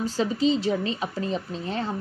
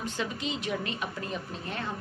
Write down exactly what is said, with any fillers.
हम सबकी जर्नी अपनी अपनी है, हम